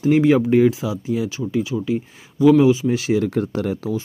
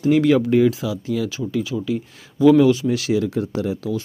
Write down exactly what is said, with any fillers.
जितनी भी अपडेट्स आती हैं छोटी छोटी वो मैं उसमें शेयर करता रहता हूँ।